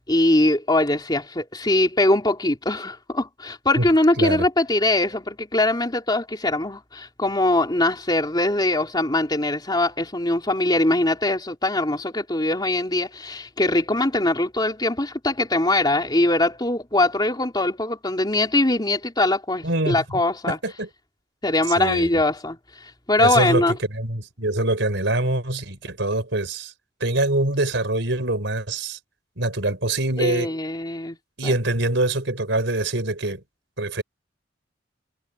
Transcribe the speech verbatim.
Y oye, sí, afe- sí pega un poquito, porque uno no quiere Claro. repetir eso, porque claramente todos quisiéramos como nacer desde, o sea, mantener esa, esa unión familiar. Imagínate eso tan hermoso que tú vives hoy en día, qué rico mantenerlo todo el tiempo hasta que te mueras y ver a tus cuatro hijos con todo el pocotón de nieto y bisnieto y toda la, cues- Mm, la cosa, sería sí, maravilloso. Pero eso es lo que bueno. queremos y eso es lo que anhelamos y que todos pues tengan un desarrollo lo más natural posible y Exacto. entendiendo eso que tocabas de decir de que